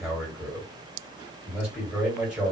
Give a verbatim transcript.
Howard Grove. You must be very much